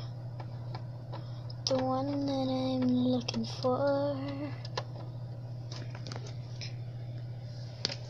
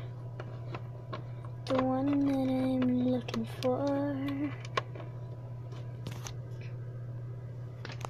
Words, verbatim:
The one that I'm looking for.